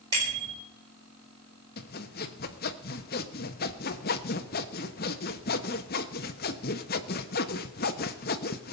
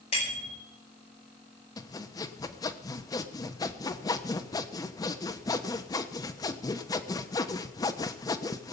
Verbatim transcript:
(no speech)